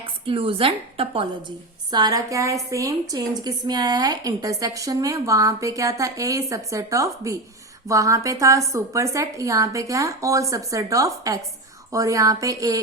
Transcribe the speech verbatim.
Exclusion topology. सारा क्या है, सेम, चेंज किस में आया है, इंटरसेक्शन में। वहां पे क्या था, ए सबसेट ऑफ बी, वहां पे था सुपरसेट, यहाँ पे क्या है, ऑल सबसेट ऑफ एक्स, और यहाँ पे ए